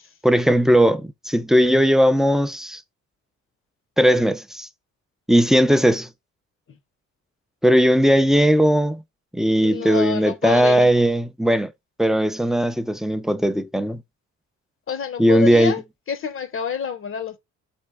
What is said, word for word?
Por ejemplo, si tú y yo llevamos tres meses y sientes eso, pero yo un día llego y te doy No, un no podría. detalle, bueno, pero es una situación hipotética, ¿no? O sea, no Y un día, podría que se me acabe el amor a los